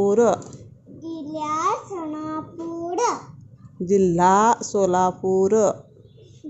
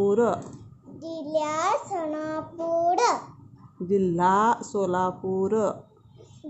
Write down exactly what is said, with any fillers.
जिल्हा सोलापूर जिल्हा सोलापूर